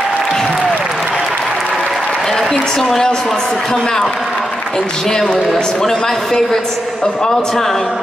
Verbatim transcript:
And I think someone else wants to come out and jam with us. One of my favorites of all time.